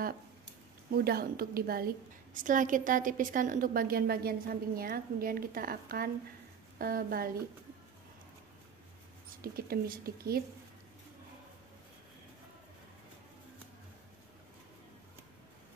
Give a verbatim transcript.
mudah untuk dibalik. Setelah kita tipiskan untuk bagian-bagian sampingnya, kemudian kita akan e, balik sedikit demi sedikit.